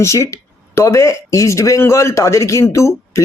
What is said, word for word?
Sheet. তবে east Bengal তাদের কিন্তু